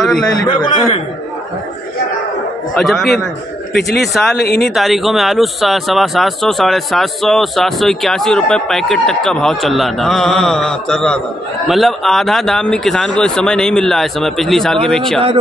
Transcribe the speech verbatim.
और जबकि पिछली साल इन्हीं तारीखों में आलू सवा सात सौ साढ़े सात सौ सात सौ इक्यासी रुपये पैकेट तक का भाव चल रहा था। हाँ, हाँ, हाँ, चल रहा था। मतलब आधा दाम भी किसान को इस समय नहीं मिल रहा है, इस समय पिछली साल की अपेक्षा।